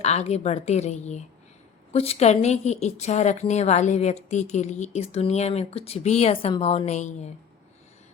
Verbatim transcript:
आगे बढ़ते रहिए। कुछ करने की इच्छा रखने वाले व्यक्ति के लिए इस दुनिया में कुछ भी असंभव नहीं है।